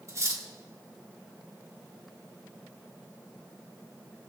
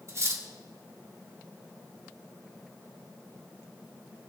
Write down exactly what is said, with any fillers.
(no speech)